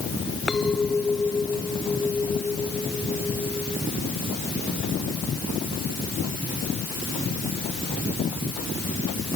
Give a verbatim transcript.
(no speech)